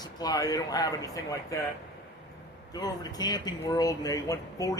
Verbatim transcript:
supply. They don't have anything like that. Go over to Camping World, and they went forty